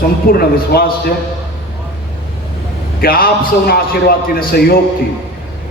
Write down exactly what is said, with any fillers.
સંપૂર્ણ વિશ્વાસ છે કે આપ સૌના આશીર્વાદથી અને સહયોગથી